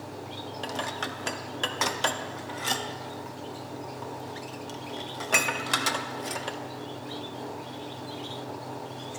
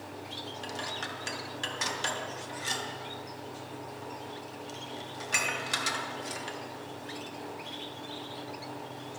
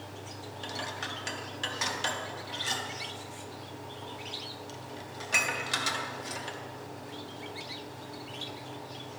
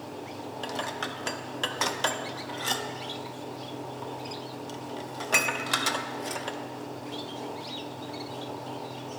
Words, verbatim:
(no speech)